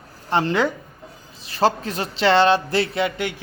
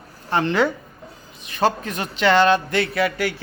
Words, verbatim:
আপনি সব কিছুর চেহারা দেখা টেকা